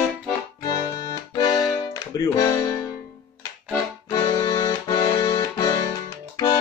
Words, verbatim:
Abriu.